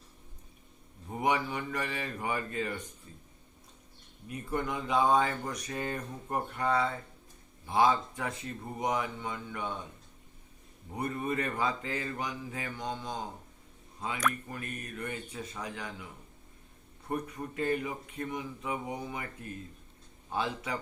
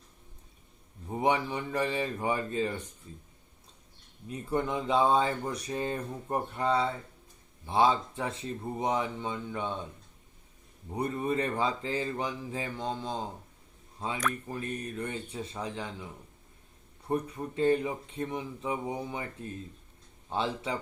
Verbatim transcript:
ভুবন মণ্ডলের ঘর গেরস্তি। নিকোনো দাওয়ায় বসে হুঁকো খায় ভাগ চাষি ভুবন মণ্ডল। ভুরভুরে ভাতের গন্ধে মম হাঁড়ি কুঁড়ি রয়েছে সাজানো। ফুটফুটে লক্ষ্মীমন্ত বৌমাটির আলতা